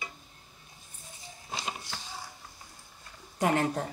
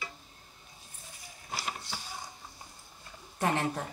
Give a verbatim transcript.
त्यानंतर